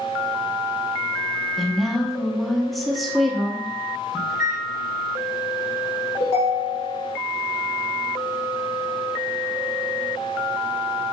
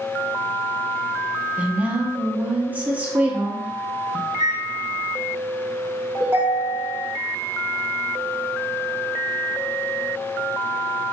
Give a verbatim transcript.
And now for once a sweet home.